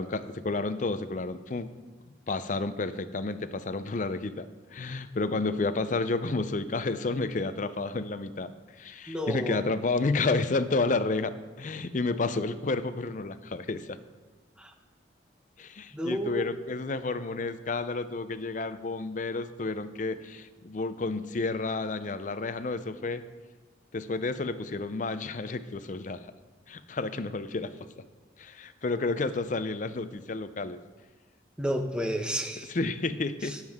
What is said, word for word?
se colaron todos, se colaron, pum, pasaron perfectamente, pasaron por la rejita. Pero cuando fui a pasar yo, como soy cabezón, me quedé atrapado en la mitad. No. Y me quedé atrapado mi cabeza en toda la reja. Y me pasó el cuerpo, pero no la cabeza. No. Y tuvieron, eso se formó un escándalo, tuvo que llegar bomberos, tuvieron que con sierra dañar la reja. No, eso fue, después de eso le pusieron malla electrosoldada para que no volviera a pasar. Pero creo que hasta salí en las noticias locales. No, pues. Sí.